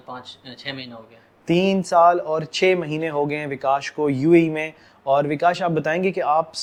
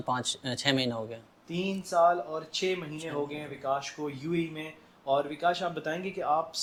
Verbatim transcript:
पाँच छः महीने हो गए। तीन साल और छः महीने हो गए हैं विकास को यूएई में। और विकास आप बताएंगे कि आप